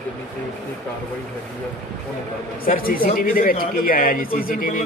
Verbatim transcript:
ਜਿਹੜੀ ਦੇਸ਼ ਦੀ ਕਾਰਵਾਈ ਹੈਗੀ ਆ ਉਹਨੂੰ ਕਰਦੇ। ਸਰ ਸੀਸੀਟੀਵੀ ਦੇ ਵਿੱਚ ਕੀ ਆਇਆ ਜੀ? ਸੀਸੀਟੀਵੀ